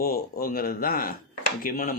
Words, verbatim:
ஓங்கிறது தான் முக்கியமான